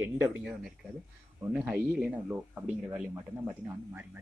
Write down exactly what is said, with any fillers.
End அப்படிங்கிறது ஒன்று இருக்காது. ஒன்று ஹை இல்லைன்னா லோ அப்படிங்கிற வேல்யூ மட்டும்தான் பார்த்தீங்கன்னா வந்து மாறி மாறி